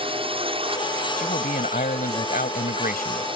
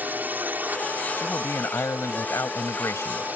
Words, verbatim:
It will be an island without immigration.